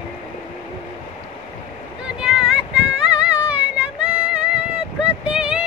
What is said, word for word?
दुनिया